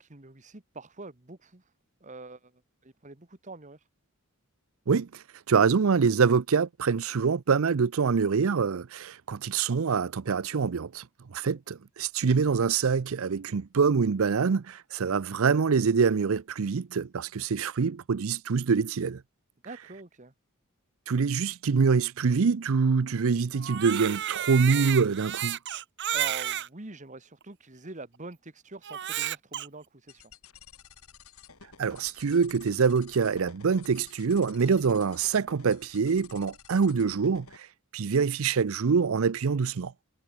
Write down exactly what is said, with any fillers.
qu'il mûrissait parfois beaucoup. Heu, il prenait beaucoup de temps à mûrir. Oui, tu as raison, hein, les avocats prennent souvent pas mal de temps à mûrir euh, quand ils sont à température ambiante. En fait, si tu les mets dans un sac avec une pomme ou une banane, ça va vraiment les aider à mûrir plus vite parce que ces fruits produisent tous de l'éthylène. D'accord, OK. Tu voulais juste qu'ils mûrissent plus vite ou tu veux éviter qu'ils deviennent trop mous euh, d'un coup? Alors oui, j'aimerais surtout qu'ils aient la bonne texture sans trop devenir trop mou d'un coup, c'est sûr. Alors, si tu veux que tes avocats aient la bonne texture, mets-les dans un sac en papier pendant un ou deux jours, puis vérifie chaque jour en appuyant doucement.